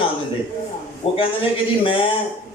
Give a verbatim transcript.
ਉਹ ਕਹਿੰਦੇ ਨੇ ਕਿ ਜੀ ਮੈਂ